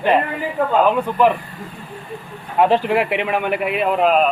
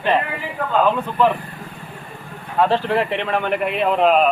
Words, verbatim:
ಯಾವಾಗಲೂ ಸೂಪರ್. ಆದಷ್ಟು ಬೇಗ ಕರಿಮಣ ಮಲ್ಲಿಕಾಗಿ ಅವರ